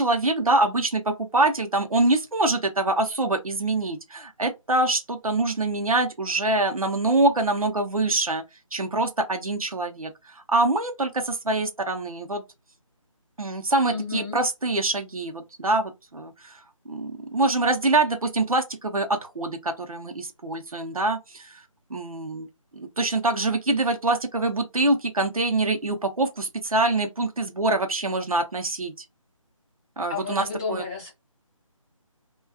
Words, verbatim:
человек, да, обычный покупатель, там, он не сможет этого особо изменить. Это что-то нужно менять уже намного-намного выше, чем просто один человек. А мы только со своей стороны, вот м, самые такие Мгм. простые шаги, вот, да, вот э, м, можем разделять, допустим, пластиковые отходы, которые мы используем, да, М, точно так же выкидывать пластиковые бутылки, контейнеры и упаковку в специальные пункты сбора вообще можно относить. А, А Вот у вы нас как такое. думаете?